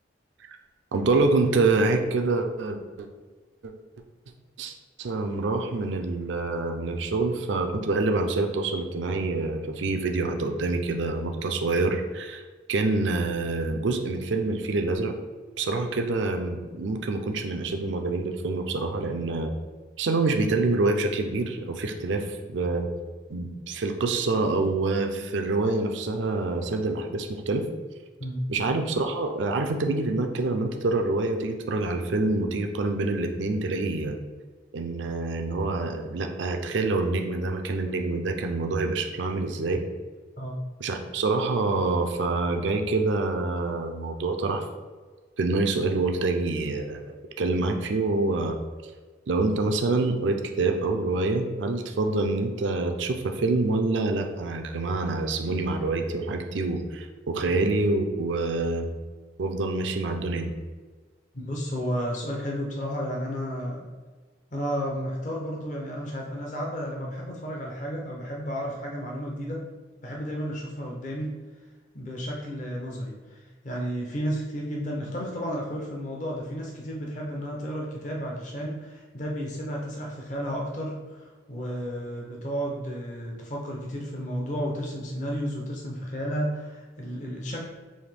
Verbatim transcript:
عبد الله كنت قاعد كده لسه مروح من ال- من الشغل، فكنت بقلب على وسائل التواصل الاجتماعي. ففي فيديو قاعد قدامي كده مقطع صغير، كان آه، جزء من فيلم الفيل الأزرق. بصراحة كده ممكن ما أكونش من أشد المعجبين بالفيلم بصراحة، لأن بس إن هو مش بيترجم الرواية بشكل كبير، أو في اختلاف آه، في القصة أو في الرواية نفسها، سرد الأحداث مختلف. مم. مش عارف بصراحة. آه، عارف أنت بيجي في دماغك كده لما أنت تقرأ الرواية وتيجي تتفرج على الفيلم وتيجي تقارن بين الاتنين، تلاقي ان ان هو، لا تخيل لو النجم ده مكان النجم ده كان الموضوع يبقى شكله عامل ازاي. اه مش عارف بصراحة. فجاي كده موضوع طرح في دماغي سؤال، وقلت اجي اتكلم معاك فيه. وهو لو انت مثلا قريت كتاب او رواية، هل تفضل ان انت تشوفها فيلم، ولا لا يا جماعة انا سيبوني مع روايتي وحاجتي و- وخيالي و- وافضل ماشي مع الدنيا دي. بص، هو سؤال حلو بصراحة. يعني أنا أنا محتار برضو. يعني أنا مش عارف، أنا ساعات ب... لما بحب أتفرج على حاجة أو بحب أعرف حاجة معلومة جديدة، بحب دايما أشوفها قدامي بشكل نظري. يعني في ناس كتير جدا اختلف طبعا الأقوال في الموضوع ده. في ناس كتير بتحب إنها تقرأ الكتاب علشان ده بيسيبها تسرح في خيالها أكتر، وبتقعد آه، تفكر كتير في الموضوع وترسم سيناريوز وترسم في خيالها ال- ال- الشكل